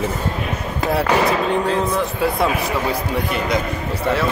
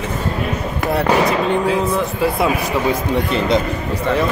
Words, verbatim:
Так, эти блины у нас... Что я сам с тобой на тень, да, не стоял?